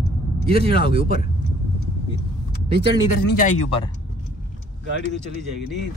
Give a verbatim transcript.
इधर चढ़ाओगे ऊपर? नहीं चढ़नी, इधर से नहीं जाएगी ऊपर गाड़ी, तो चली जाएगी नहीं।